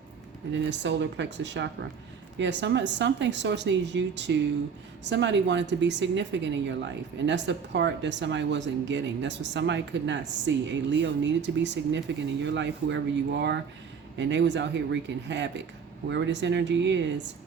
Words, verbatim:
And then the solar plexus chakra. Yeah, some, something source needs you to, somebody wanted to be significant in your life. And that's the part that somebody wasn't getting. That's what somebody could not see. A Leo needed to be significant in your life, whoever you are. And they was out here wreaking havoc. Whoever this energy is,